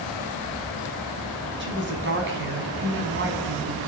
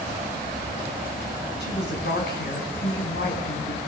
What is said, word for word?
She was a dark-haired, even white beauty.